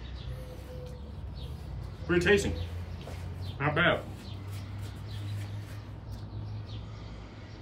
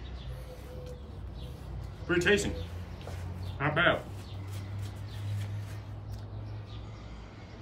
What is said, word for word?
Pretty tasty. Not bad.